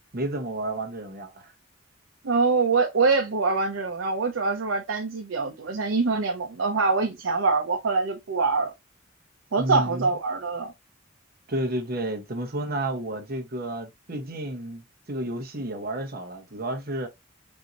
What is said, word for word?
没怎么玩王者荣耀的。哦，我我也不玩王者荣耀，我主要是玩单机比较多。像英雄联盟的话，我以前玩过，后来就不玩了，好早好早玩的了。对对对，怎么说呢？我这个最近这个游戏也玩的少了，主要是